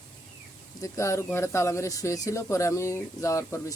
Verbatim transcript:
দেখে আর ঘরে তালা মেরে শুয়েছিল। পরে আমি যাওয়ার পর